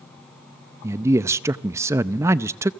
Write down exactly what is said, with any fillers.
The idea struck me sudden, and I just took